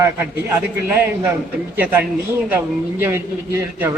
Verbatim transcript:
கட்டி அதுக்குள்ள இந்த மிச்ச தண்ணி இந்த இங்கே வச்சு வச்சு